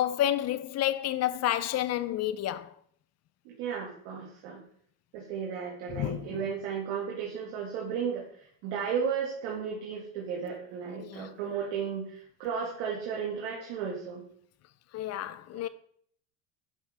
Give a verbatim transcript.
often reflect in the fashion and media. Yeah, of course. Uh, to say that uh, like events and competitions also bring diverse communities together, like uh, Yeah. promoting cross culture interaction also. Yeah.